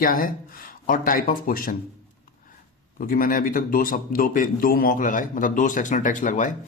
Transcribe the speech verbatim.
क्या है और टाइप ऑफ क्वेश्चन, क्योंकि मैंने अभी तक दो सब दो पे दो मॉक लगाए, मतलब दो सेक्शनल टेक्स्ट लगवाए,